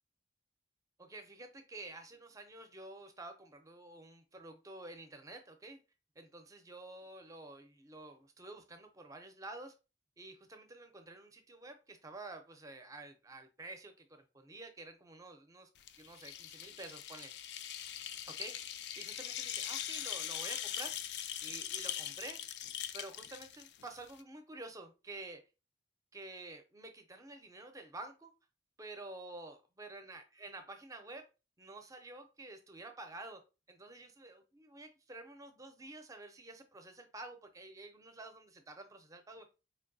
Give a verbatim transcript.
Okey, fíjate que hace unos años yo estaba comprando un producto en Internet, ¿okey? Entonces yo lo lo estuve buscando por varios lados y justamente lo encontré en un sitio web que estaba, pues, eh, al al precio que correspondía, que eran como unos unos, yo no sé, quince mil pesos, ponle, ¿okey? Y justamente dije: "Ah, sí, lo lo voy a comprar", y y lo compré, pero justamente pasó algo muy curioso, que que me quitaron el dinero del banco, pero pero en la en la página web no salió que estuviera pagado. Entonces yo estuve: "Okey, voy a esperarme unos dos días a ver si ya se procesa el pago", porque hay hay algunos lados donde se tarda en procesar el pago.